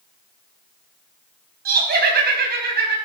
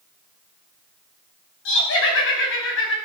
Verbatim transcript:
(no speech)